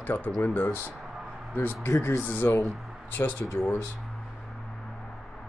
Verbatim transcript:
out the windows. There's Goo Goo's old Chester drawers.